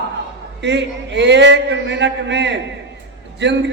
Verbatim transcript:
कि एक मिनट में जिंदगी